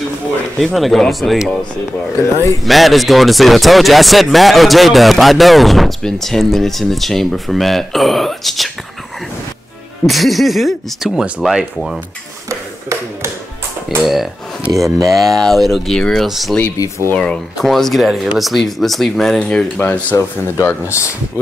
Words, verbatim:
He finna go to sleep. Good night. Matt is going to sleep. I told you. I said Matt or J-Dub. I know. It's been ten minutes in the chamber for Matt. Uh, let's check on him. It's too much light for him. Yeah. Yeah, now it'll get real sleepy for him. Come on, let's get out of here. Let's leave let's leave Matt in here by himself in the darkness.